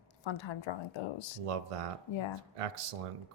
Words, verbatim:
fun time drawing those. Love that. Yeah. Excellent.